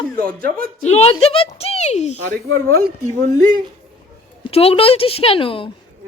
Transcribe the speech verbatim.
লজ্জা পাচ্ছিস? লজ্জা পাচ্ছিস? আরেকবার বল, কি বললি? চোখ ডলছিস কেন?